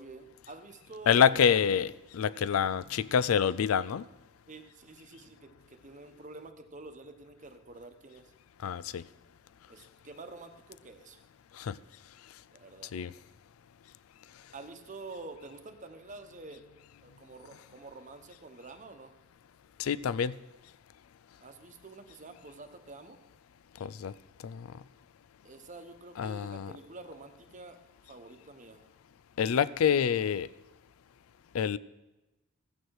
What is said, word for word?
Es la que la que la chica se le olvida, ¿no? Sí, sí, sí, sí, sí que, que tiene un problema que todos los días le tienen que recordar quién es. Ah, sí. Eso. ¿Qué más romántico que eso? Sí. ¿Has visto, te gustan también las de como, como romance con drama o no? Sí, también. ¿Has visto una que se llama Postdata Te Amo? Postdata... Esa yo creo que ah. es la película romántica favorita mía. Es la que... El...